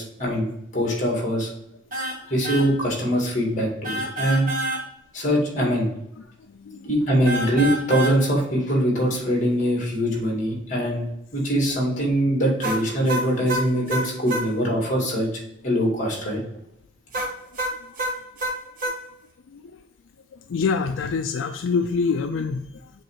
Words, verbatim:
I mean post offers, receive customers feedback too, and search. I mean e- I mean reach thousands of people without spreading a huge money, and which is something that traditional advertising methods could never offer such a low cost, right? Yeah, that is absolutely, I mean,